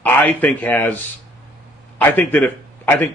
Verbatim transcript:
I think has, I think that if, I think